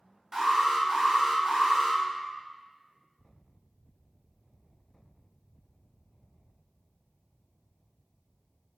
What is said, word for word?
(no speech)